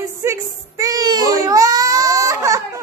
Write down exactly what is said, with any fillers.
sixty! Wow!